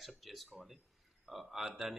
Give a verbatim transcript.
Accept చేసుకోవాలి. దాన్ని